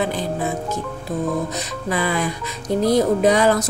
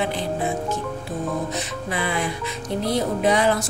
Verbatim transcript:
kan enak gitu. Nah ini udah langsung